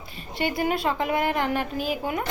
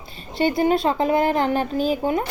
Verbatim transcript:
সেই জন্য সকালবেলা রান্নাটা নিয়ে কোনো